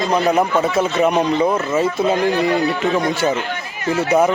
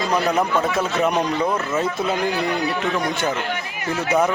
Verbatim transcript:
మండలం పడకల్ గ్రామంలో రైతులని నిట్టుగా ముంచారు. వీళ్ళు దారు